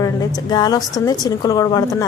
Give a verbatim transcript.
గాలి వస్తుంది, చినుకులు కూడా పడుతున్నాయి.